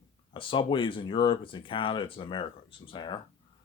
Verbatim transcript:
A subway is in Europe, it's in Canada, it's in America. You see what I'm saying?